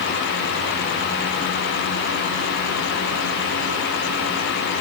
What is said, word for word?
(no speech)